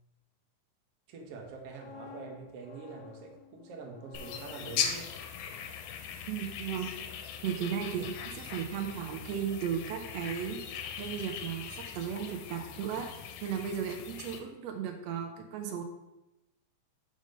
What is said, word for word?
chuyên chở cho cái hàng hóa của em thì anh nghĩ là nó sẽ cũng sẽ là một con số khá là lớn. Ừ, vâng. Thì từ đây thì khách sẽ phải tham khảo thêm từ các cái doanh nghiệp mà sắp tới em được đặt nữa, nên là bây giờ em cũng chưa ước lượng được uh, cái con số